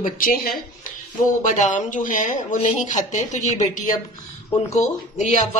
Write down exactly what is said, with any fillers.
बच्चे हैं वो बादाम जो हैं वो नहीं खाते, तो ये बेटी अब उनको ये आप